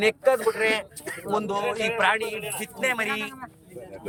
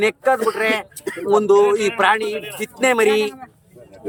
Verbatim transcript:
ನೆಕ್ಕದ್ಬಿಟ್ರೆ ಒಂದು ಈ ಪ್ರಾಣಿ ಕಿತ್ನೆ ಮರಿ